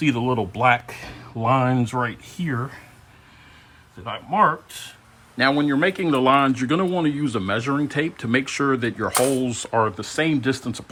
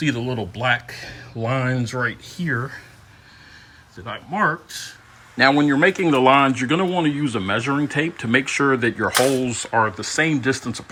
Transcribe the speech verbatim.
see the little black lines right here that I marked. Now, when you're making the lines, you're going to want to use a measuring tape to make sure that your holes are the same distance apart.